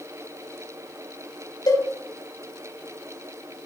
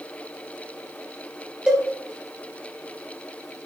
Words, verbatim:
(no speech)